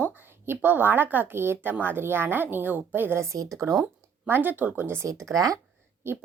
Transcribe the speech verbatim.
இப்போ வாழைக்காய்க்கு ஏற்ற மாதிரியான நீங்கள் உப்பை இதில் சேர்த்துக்கணும். மஞ்சத்தூள் கொஞ்சம் சேர்த்துக்கிறேன். இப்போ